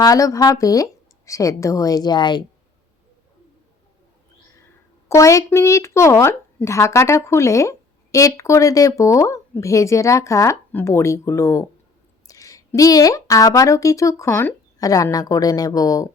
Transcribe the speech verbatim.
ভালোভাবে সেদ্ধ হয়ে যায়। কয়েক মিনিট পর ঢাকাটা খুলে এড করে দেব ভেজে রাখা বড়িগুলো, দিয়ে আবারও কিছুক্ষণ রান্না করে নেব।